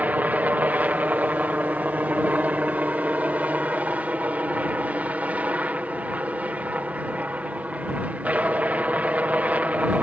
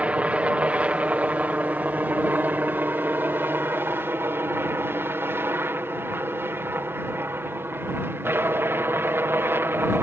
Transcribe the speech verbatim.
(no speech)